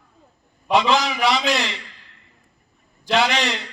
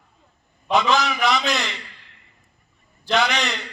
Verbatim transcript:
ભગવાન રામે જ્યારે